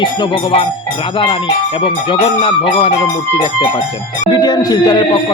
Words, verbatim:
কৃষ্ণ ভগবান, রাধা রানী এবং জগন্নাথ ভগবানের মূর্তি দেখতে পাচ্ছেন। বিটিএন শিলচরের পক্ষ